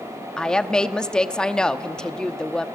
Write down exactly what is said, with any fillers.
I have made mistakes, I know, continued the woman.